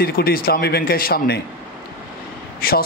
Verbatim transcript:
তিরকুটি ইসলামী ব্যাংকের সামনে